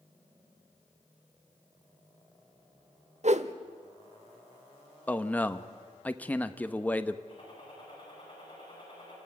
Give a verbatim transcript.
Oh no, I cannot give away the